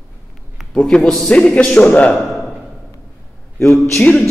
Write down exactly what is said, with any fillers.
Porque você me questionar, eu tiro de